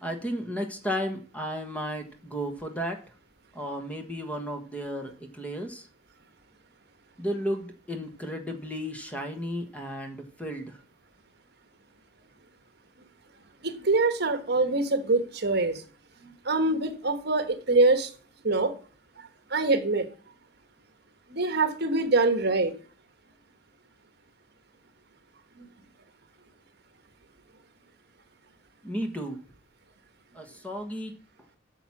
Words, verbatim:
I think next time I might go for that, or maybe one of their eclairs. They looked incredibly shiny and filled. Eclairs are always a good choice. I'm a bit of a eclairs snob, I admit. They have to be done right. Me too. A soggy